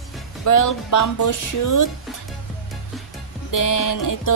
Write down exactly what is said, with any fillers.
pearl bamboo shoot. Then ito